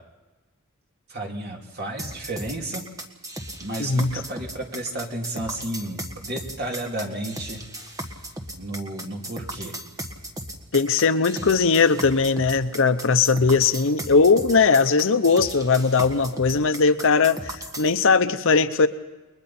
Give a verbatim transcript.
farinha faz diferença, mas nunca parei para prestar atenção assim detalhadamente no, no porquê. Tem que ser muito cozinheiro também, né, pra, pra saber, assim, ou, né, às vezes no gosto vai mudar alguma coisa, mas daí o cara nem sabe que farinha que foi